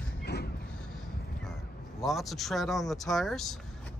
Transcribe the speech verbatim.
Lots of tread on the tires.